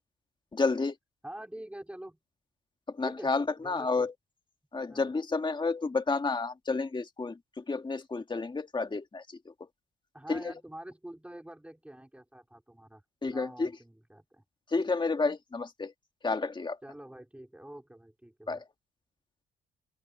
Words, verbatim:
जल्दी। हाँ ठीक है चलो। अपना ठीक है। ख्याल रखना, मिलते हैं। और अ, जब हाँ भी समय हो तो बताना, हम चलेंगे स्कूल, क्योंकि अपने स्कूल चलेंगे, थोड़ा देखना है चीजों को। हाँ ठीक है। यार, तुम्हारे स्कूल तो एक बार देख के आए कैसा था तुम्हारा। ठीक है। गाँव वाँव ठीक। से मिल के आते हैं। ठीक है मेरे भाई, नमस्ते, ख्याल रखिएगा अपना। चलो भाई ठीक है, ओके भाई ठीक है, बाय। बाय।